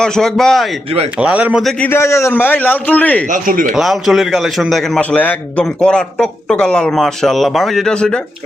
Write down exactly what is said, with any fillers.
সোহাগ ভাই, লালের মধ্যে কি দেওয়া যাবেন ভাই? লাল চুল্লি, লাল চুল্লির কালেকশন দেখেন মাশাআল্লাহ, একদম কড়া টকটকা লাল মাশাআল্লাহ। বামে যেটা আছে এটা